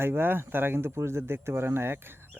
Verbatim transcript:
viva তারা কিন্তু পুরুষদের দেখতে পারে না এক